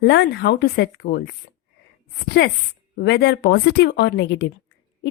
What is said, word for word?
Learn how to set goals. Stress, whether positive or negative,